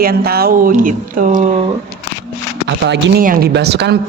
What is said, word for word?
yang tahu hmm. gitu. Apalagi nih yang dibahas kan